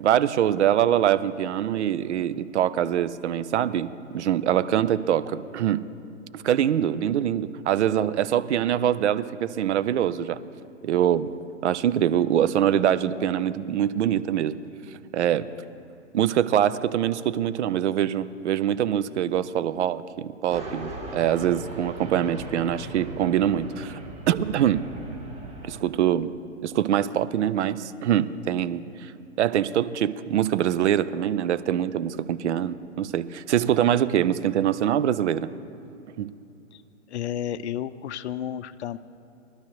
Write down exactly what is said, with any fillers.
Vários shows dela, ela leva um piano e, e, e toca às vezes também, sabe? Junto. Ela canta e toca. Fica lindo, lindo, lindo. Às vezes é só o piano e a voz dela e fica assim, maravilhoso já. Eu acho incrível. A sonoridade do piano é muito, muito bonita mesmo. É, música clássica eu também não escuto muito não, mas eu vejo, vejo muita música, igual você falou, rock, pop, é, às vezes com acompanhamento de piano, acho que combina muito. Escuto, escuto mais pop, né? Mas tem, é, tem de todo tipo. Música brasileira também, né? Deve ter muita música com piano, não sei. Você escuta mais o quê? Música internacional ou brasileira? É, eu costumo escutar